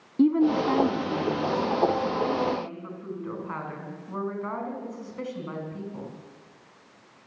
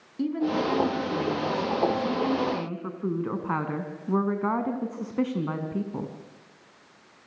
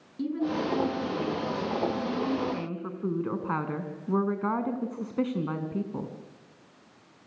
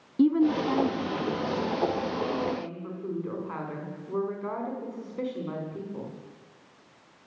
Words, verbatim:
Even the county officials, paying for food or powder, were regarded with suspicion by the people.